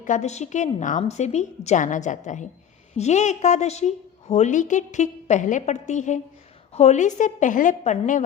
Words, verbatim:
एकादशी के नाम से भी जाना जाता है। ये एकादशी होली के ठीक पहले पड़ती है। होली से पहले पड़ने